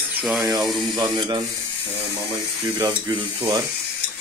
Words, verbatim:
Şu an yavrumuz anneden e, mama istiyor. Biraz gürültü var.